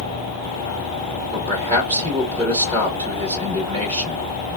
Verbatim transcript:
Or perhaps he will put a stop to his indignation.